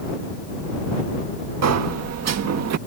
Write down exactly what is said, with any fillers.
(no speech)